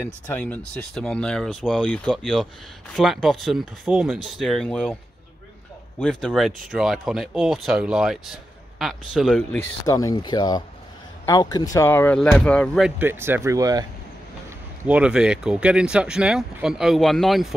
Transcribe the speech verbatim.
entertainment system on there as well. You've got your flat bottom performance steering wheel with the red stripe on it, auto lights, absolutely stunning car. Alcantara leather, red bits everywhere. What a vehicle. Get in touch now on oh one nine four